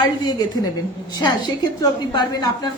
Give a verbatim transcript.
দিয়ে গেঁথে নেবেন। হ্যাঁ, সেক্ষেত্রে আপনি পারবেন। আপনার